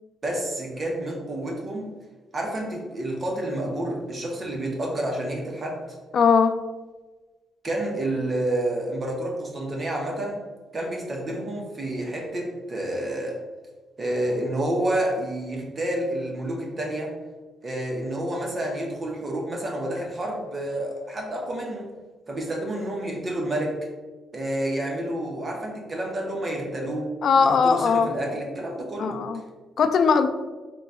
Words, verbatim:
بس كانت من قوتهم. عارفه انت القاتل المأجور، الشخص اللي بيتأجر عشان يقتل حد؟ اه. كان الامبراطوريه القسطنطينيه عامه كان بيستخدمهم في حته آه، آه، ان هو يغتال الملوك التانية. آه، ان هو مثلا يدخل حروب، مثلا هو داخل حرب آه، حد اقوى منه، فبيستخدموا انهم يقتلوا الملك. آه، يعملوا، عارفه انت الكلام ده، اللي هم يغتالوه، اه. اه. يحطوا له سم في اه. الاكل، الكلام ده اه. كله. اه. قاتل مأجور.